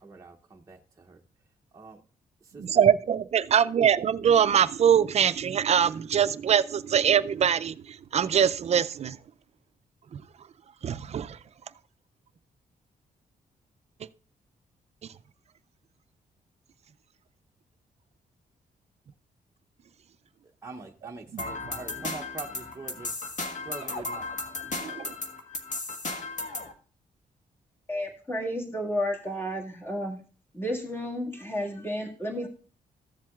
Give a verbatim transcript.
All right, I'll come back to her. Um, Sorry, I'm yeah, I'm doing my food pantry. Um, just blessings to everybody. I'm just listening. I'm like, I'm excited for her. Come on, Prophetess Georgia. Closing remarks. And praise the Lord God. Uh, this room has been. Let me